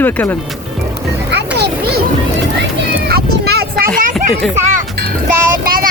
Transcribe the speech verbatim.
bakalım. Anne bir. Anne ben sana ben